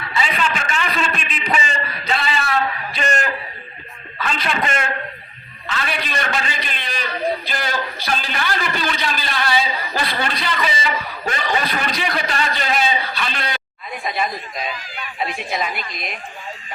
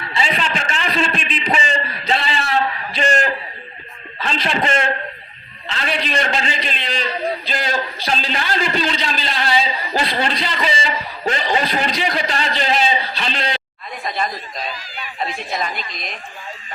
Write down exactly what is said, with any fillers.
ऐसा प्रकाश रूपी दीप को जलाया जो हम सबको आगे की ओर बढ़ने के लिए जो संविधान रूपी ऊर्जा मिला है, उस ऊर्जा को उस ऊर्जा को तहत जो है हम लोग आजाद हो चुका है। अब इसे चलाने के लिए